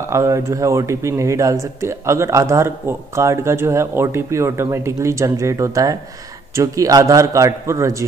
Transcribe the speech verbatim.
जो है ओटीपी नहीं डाल सकते। अगर आधार कार्ड का जो है ओटीपी ऑटोमेटिकली जनरेट होता है जो कि आधार कार्ड पर रजिस्टर